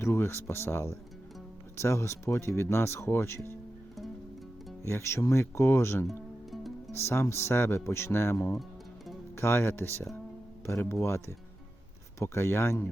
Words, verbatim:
других спасали. Це Господь і від нас хоче. Якщо ми кожен сам себе почнемо каятися, перебувати в покаянні,